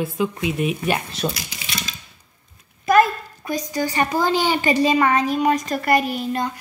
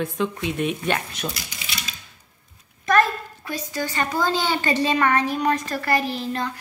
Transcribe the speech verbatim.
questo qui dei ghiaccio. Poi questo sapone per le mani molto carino,